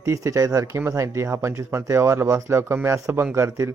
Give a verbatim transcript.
तीस ते चाळीस हजार किंमत सांगितली. हा पंचवीस पर्यंत व्यवहारला बसल्यावर कमी असं पण करतील.